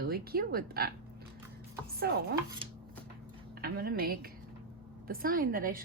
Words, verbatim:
really cute with that. So I'm gonna make the sign that I showed